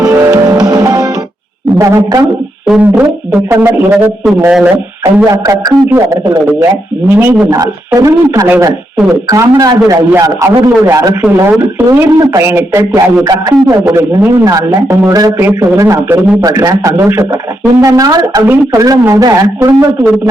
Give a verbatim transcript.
வணக்கம். இன்று டிசம்பர் இருபத்தி மூணு ஐயா கக்கஞ்சி அவர்களுடைய நினைவு நாள். பெரும் தலைவர் திரு காமராஜர் ஐயா அவர்களுடைய அரசியலோடு சேர்ந்து பயணித்த தியாகி கக்கஞ்சி அவருடைய நினைவு நாள்ல உங்களோட பேசுவதில் நான் பெருமைப்படுறேன், சந்தோஷப்படுறேன். இந்த நாள் அப்படின்னு சொல்லும் போது குடும்பத்து உறுப்பினர்